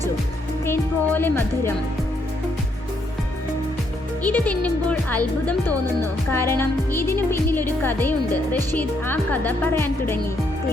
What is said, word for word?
കഴിച്ചു. തേൻ പോലെ മധുരം. ഇത് തിന്നുമ്പോൾ അത്ഭുതം തോന്നുന്നു, കാരണം ഇതിനു പിന്നിൽ ഒരു കഥയുണ്ട്. റഷീദ് ആ കഥ പറയാൻ തുടങ്ങി.